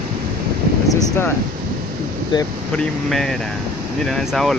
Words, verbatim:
Eso está de primera. Miren esa ola.